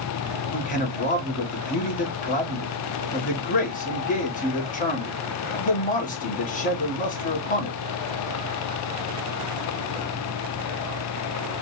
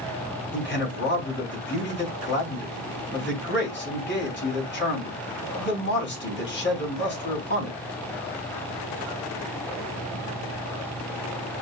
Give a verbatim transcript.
Who can have robbed it of the beauty that gladdened it, of the grace and gaiety that charmed it, of the modesty that shed a lustre upon it?